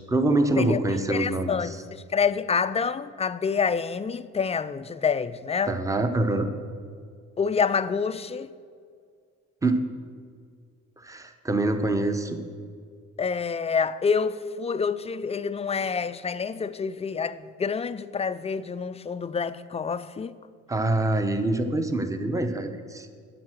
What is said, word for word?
Provavelmente eu não vou Seria bem conhecer os interessante. nomes. Se escreve Adam, A D A M, dez, de dez, Tá, né. aham. O Yamaguchi. Hum. Também não conheço. Eh, eu fui eu tive ele não é israelense, eu tive a grande prazer de ir num show do Black Coffee. Ah, ele eu já conheci, mas ele não é israelense.